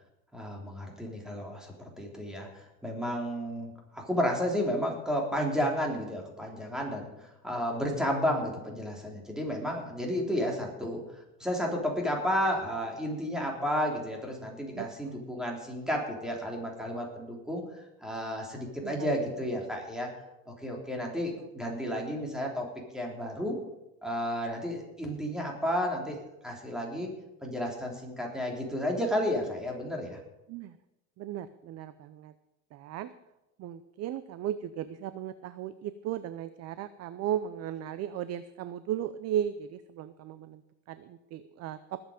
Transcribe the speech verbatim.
Ah, mengerti nih kalau seperti itu ya. Memang aku merasa sih memang kepanjangan gitu ya, kepanjangan dan, eee, bercabang gitu penjelasannya. Jadi memang jadi itu ya satu misalnya satu topik apa, eee, intinya apa gitu ya, terus nanti dikasih dukungan singkat gitu ya, kalimat-kalimat pendukung, eee, sedikit aja Iya, gitu ya, Kak, ya. Oke oke, nanti ganti lagi misalnya topik yang baru, eee, nanti intinya apa, nanti kasih lagi penjelasan singkatnya gitu saja kali ya, Kak, ya, bener ya? benar benar benar banget. Dan mungkin kamu juga bisa mengetahui itu dengan cara kamu mengenali audiens kamu dulu nih. Jadi sebelum kamu menentukan inti, eee, top